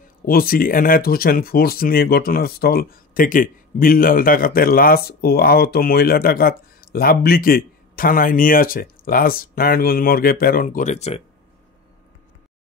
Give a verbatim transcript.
OC Enayet Hossain force নিয়ে ঘটনাস্থল থেকে বিল্লাল ডাকাতের লাশ ও আহত মহিলা ডাকাত লাভলিকে থানায় নিয়ে আসে। লাশ নারায়ণগঞ্জ মর্গে প্রেরণ করেছে।